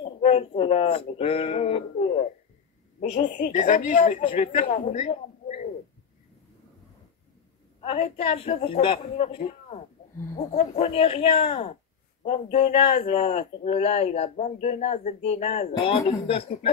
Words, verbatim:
Euh... Mais je suis les amis, je vais, je vais faire tourner. Arrêtez un peu, vous Linda, comprenez rien. Je... Vous comprenez rien. Bande de nazes, là, sur le live, la bande de nazes, des nazes. Non, mais Linda, s'il te plaît.